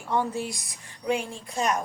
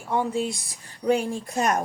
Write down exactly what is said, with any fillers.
on these rainy clouds.